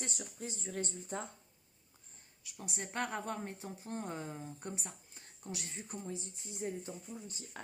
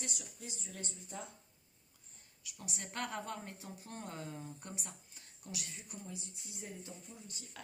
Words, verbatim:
assez surprise du résultat. Je pensais pas avoir mes tampons euh, comme ça. Quand j'ai vu comment ils utilisaient les tampons, je me suis dit, ah,